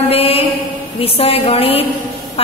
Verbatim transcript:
બે વિષય ગણિત